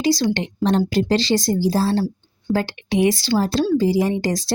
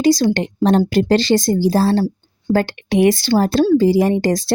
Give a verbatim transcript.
varieties ఉంటాయి మనం prepare చేసే విధానం, బట్ టేస్ట్ మాత్రం బిర్యానీ టేస్ట్